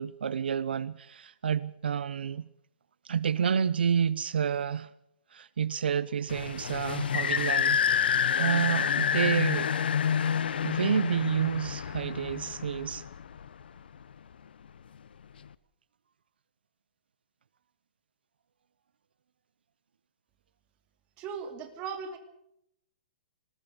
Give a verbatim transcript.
a real one. Uh, um, Technology it's uh, itself isn't uh, a villain. Uh, the way we use ideas is. True, the problem